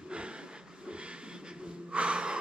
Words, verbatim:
(no speech)